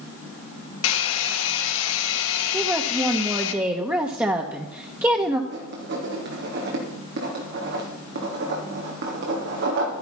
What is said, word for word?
Give us one more day to rest up and get in the...